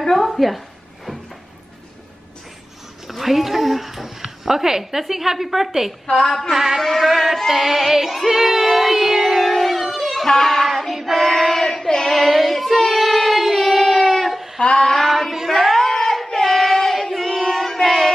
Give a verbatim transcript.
Go? Yeah. Why are you trying to? Okay, let's sing happy birthday. Happy, happy birthday to you. Happy birthday to you. Happy birthday.